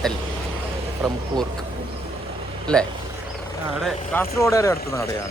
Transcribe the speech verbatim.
Hotel from Coorg അല്ലേ? കാസർഗോഡ് വരെ അടുത്ത കടയാണ്.